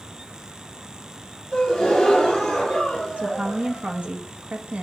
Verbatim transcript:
So Holly and Phronsie crept in